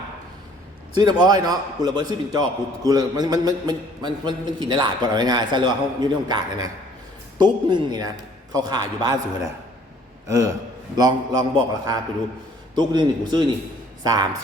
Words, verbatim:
ซื้อน้ำอ้อยเนาะกูระเบิดซื้อปิ่นจอกกูกูเลยมันมันมันมันมันมันมันกินในหลาดก่อนเอาง่ายๆซะเลยว่าเขาอยู่ในห้องกากนะตุ๊กนึงนี่นะเขาขายอยู่บ้านสุดเลยเออลองลองบอกราคาไปดูตุ๊กนึงนี่กูซื้อนี่สาม